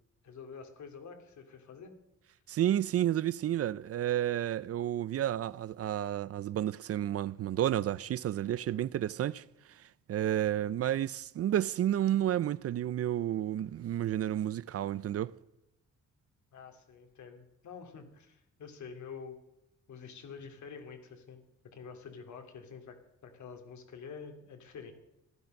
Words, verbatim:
Resolveu as coisas lá que você foi fazer? Sim, sim, resolvi sim, velho. É, eu vi a- a- a- as bandas que você me man- mandou, né? Os artistas ali, achei bem interessante. É, mas ainda assim não, não é muito ali o meu, meu gênero musical, entendeu? Ah, sei, entendo. Não, eu sei, meu, os estilos diferem muito, assim. Pra quem gosta de rock, assim, pra, pra aquelas músicas ali é, é diferente.